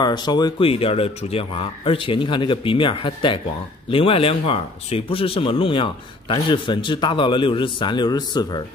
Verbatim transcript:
稍微贵一点的主节花，而且你看这个笔面还带光。另外两块虽不是什么龙样，但是分值达到了六十三、六十四分，